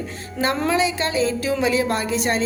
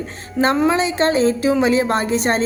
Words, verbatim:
നമ്മളെക്കാൾ ഏറ്റവും വലിയ ഭാഗ്യശാലി